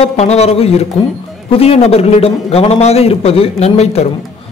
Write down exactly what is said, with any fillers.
பணவரவு இருக்கும். புதிய நபர்களிடம் கவனமாக இருப்பது நன்மை தரும்.